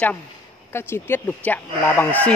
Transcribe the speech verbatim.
trăm các chi tiết đục chạm là bằng xi